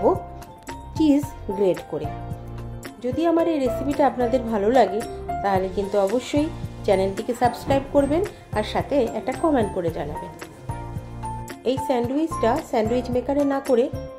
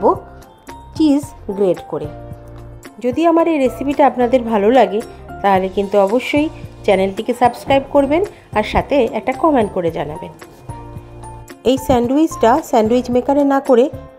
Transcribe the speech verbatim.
Cheese great করে। যদি আমার এই রেসিপিটা আপনাদের ভালো লাগে তাহলে কিন্তু অবশ্যই চ্যানেলটিকে সাবস্ক্রাইব করবেন আর সাথে একটা কমেন্ট করে জানাবেন। এই স্যান্ডউইচটা স্যান্ডউইচ মেকারে না করে